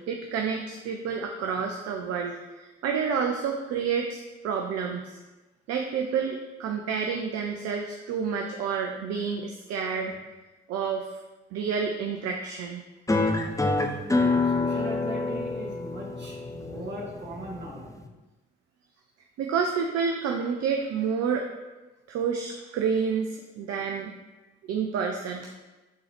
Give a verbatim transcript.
It connects people across the world, but it also creates problems, like people comparing themselves too much or being scared of real interaction. Social anxiety is much more common now. Because people communicate more through screens than in person.